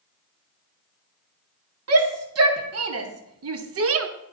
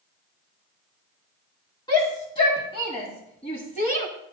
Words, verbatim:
Mister Penis, you see?